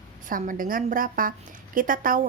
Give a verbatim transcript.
sama dengan berapa? Kita tahu